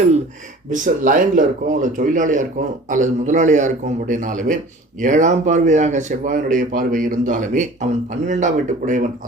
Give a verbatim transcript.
பிஸ் லைனில் இருக்கோம் அல்லது தொழிலாளியாக இருக்கோம் அல்லது முதலாளியாக இருக்கோம் அப்படின்னாலுமே ஏழாம் பார்வையாக செவ்வாயினுடைய பார்வை இருந்தாலுமே அவன் பன்னிரெண்டாம் வீட்டுக்குடையவன்.